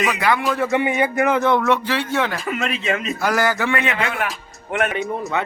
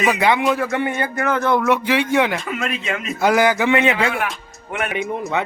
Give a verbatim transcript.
ગામનો જો ગમે એક જણો જો વ્લોગ જોઈ ગયો ને મરી ગયા એટલે ગમે ત્યાં ભેગા ઓલા